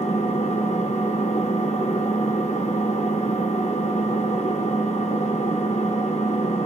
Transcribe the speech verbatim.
(no speech)